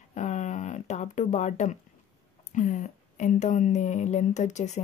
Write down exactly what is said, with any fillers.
top to bottom ఎంత ఉంది length వచ్చేసి